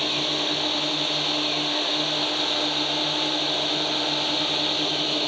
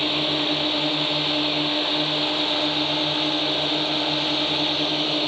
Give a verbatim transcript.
(no speech)